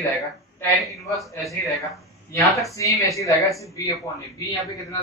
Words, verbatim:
रहेगा, tan inverse ऐसे ही रहेगा, यहाँ तक सेम ऐसे ही रहेगा, सिर्फ b अपॉन ए। b यहाँ पे कितना